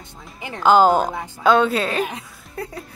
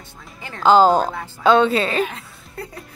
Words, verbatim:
lash line. Inner oh, lower lash line. Okay. Yeah.